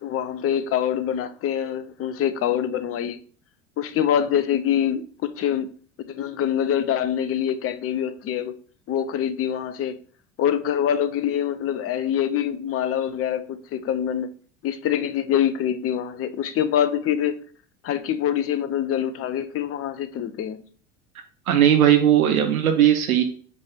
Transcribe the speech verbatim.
वहां पे कावड़ बनाते हैं, उनसे कावड़ बनवाई। उसके बाद जैसे कि कुछ गंगा जल डालने के लिए कैनी भी होती है, वो खरीदी वहां से। और घर वालों के लिए मतलब ऐ- ये भी माला वगैरह कुछ कंगन इस तरह की चीजें भी खरीदी वहां से। उसके बाद फिर हर की पौड़ी से मतलब जल उठा के फिर वहां से चलते हैं। हाँ, नहीं भाई वो ये मतलब ये सही